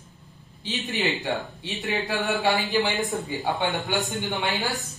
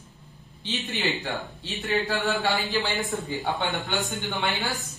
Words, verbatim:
E three vector. E three vector are coming minus. Up and the plus into the minus.